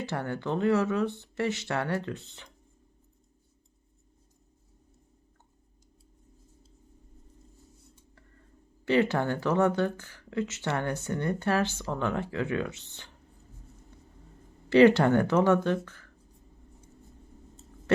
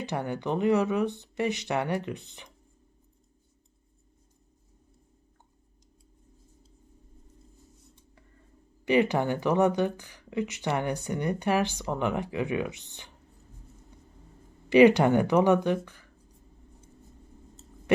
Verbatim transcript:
bir tane doluyoruz, beş tane düz. Bir tane doladık, üç tanesini ters olarak örüyoruz. Bir tane doladık,